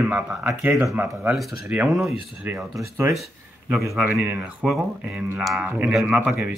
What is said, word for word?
el mapa. Aquí hay dos mapas, ¿vale? Esto sería uno y esto sería otro. Esto es lo que os va a venir en el juego, en, la, en el mapa que,